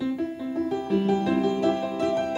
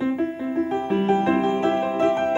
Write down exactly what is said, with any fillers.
(no speech)